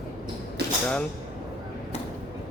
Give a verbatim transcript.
Yan.